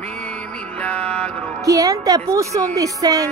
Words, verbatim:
¿Quién te puso un diseño?